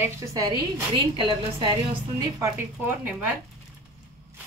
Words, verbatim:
Next sari green colour లో శారీ వస్తుంది, forty four number.